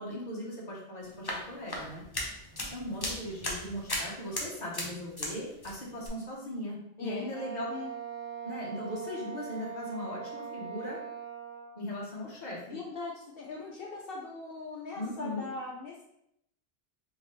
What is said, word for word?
Inclusive, você pode falar isso para o seu colega, né? É um modo inteligente de mostrar que você sabe resolver a situação sozinha. E ainda é legal, né? Então, vocês duas ainda fazem uma ótima figura em relação ao chefe. Verdade, eu não tinha pensado nessa, uhum. da, nesse